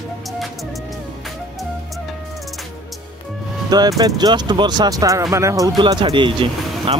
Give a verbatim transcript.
तो एबे जस्ट वर्षा स्टार्ट माने होउतला छाड़ी आइछि।